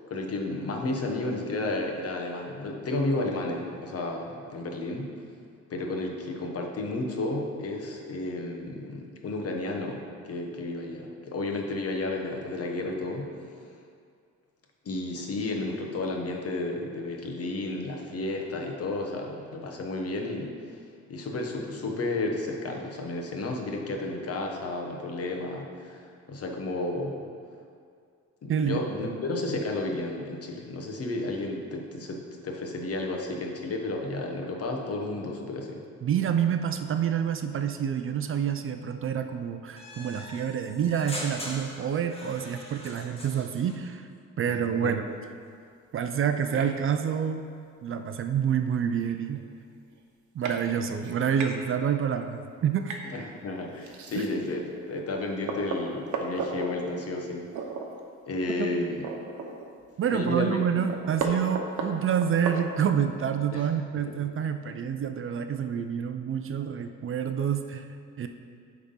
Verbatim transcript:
Pero el que más me hizo amigo ni siquiera era, era alemán. No, tengo amigos alemanes, o sea, en Berlín, pero con el que compartí mucho es eh, un ucraniano que, que vive allá. Que obviamente vive allá desde antes de la guerra y todo. Y sí, él me mostró todo el ambiente de, de Berlín, las fiestas y todo. O sea, lo pasé muy bien y, y súper, súper, súper cercano. O sea, me decía, no, si quieres quédate en mi casa, no hay problema. O sea, como... Qué Yo, lindo. yo no sé si acá lo verían en, en Chile. No sé si vi- alguien te, te- se- te ofrecería algo así que en Chile, pero allá en Europa todo el mundo súper así. Mira, a mí me pasó también algo así parecido y yo no sabía si de pronto era como, como la fiebre de, mira, este latino joven o si es porque la gente es así, pero bueno, cual sea que sea el caso, la pasé muy, muy bien y maravilloso, maravilloso, o sea, no hay palabras. Ajá. Sí, este, está pendiente el, el viaje de vuelta, sí o sí. Eh, Bueno, Oye, por mira, lo me- menos ha sido un placer comentar de todas estas estas experiencias, de verdad que se me vinieron muchos recuerdos.